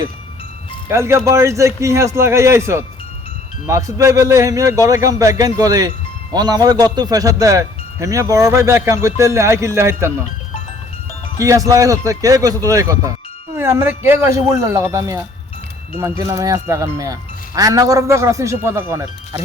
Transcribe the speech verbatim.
কালকে বাড়িতে কি হ্যাঁস লাগাই আইসত মাকসুদ ভাই বলে হেমিয়া গড়ে কাম ব্যাগান করে অন আমার গত ফেসার দেয় হেমিয়া বড় ভাই ব্যাগ কাম করতে এলে আই কিল্লে হাইতাম না কি হ্যাঁস লাগাইছ কে কইছ তোর এই কথা আমরা কে কইছে বলল কথা মিয়া তুই মানছি না মেয়া টাকা মেয়া আয়না করব তো ক্রসিং সব কথা কোনের